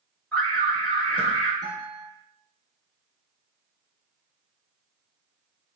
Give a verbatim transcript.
(no speech)